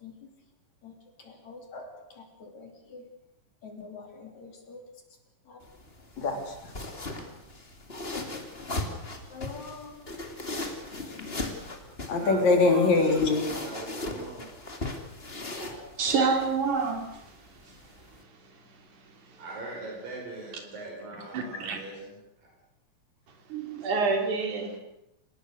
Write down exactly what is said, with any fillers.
Then you feed a bunch of cat. I always put the cat food right here and the water in here so this is loud. Gotcha. I think they didn't hear you. Shalom. I heard that baby in the background. Uh, yeah.